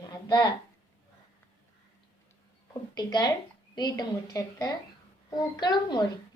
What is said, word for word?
കുട്ടികൾ വീട്ടുമുറ്റത്ത് പൂക്കളും ഒരുക്കി